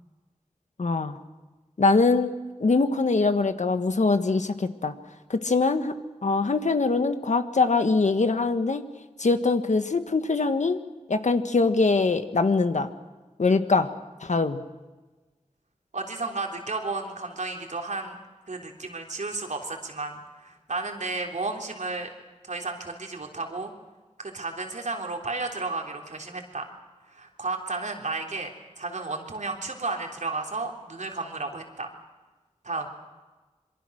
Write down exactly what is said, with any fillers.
어, 나는 리모컨을 잃어버릴까 봐 무서워지기 시작했다. 그치만, 한- 어, 한편으로는 과학자가 이 얘기를 하는데 지었던 그 슬픈 표정이 약간 기억에 남는다. 왜일까? 다음. 어디선가 느껴본 감정이기도 한 그 느낌을 지울 수가 없었지만 나는 내 모험심을 더 이상 견디지 못하고 그 작은 세상으로 빨려 들어가기로 결심했다. 과학자는 나에게 작은 원통형 튜브 안에 들어가서 눈을 감으라고 했다. 다음.